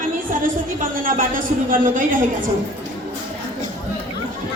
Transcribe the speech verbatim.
हामी सरस्वती वन्दनाबाट सुरु गर्न गइरहेका छौं।